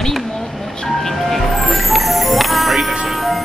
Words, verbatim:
아니 뭐 모chi 팬케이크. 와.